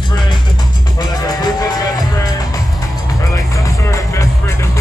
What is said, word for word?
friend, or like a group of best friends, or like some sort of best friend.